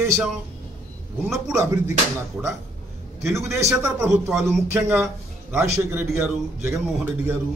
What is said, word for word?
దేశం ఉన్నప్పుడు అభివృద్ధి కన్నా కూడా తెలుగుదేశేతర ప్రభుత్వాలు ముఖ్యంగా రాజశేఖర రెడ్డి గారు, జగన్మోహన్ రెడ్డి గారు